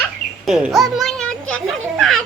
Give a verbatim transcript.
Oh, mau nyocok kan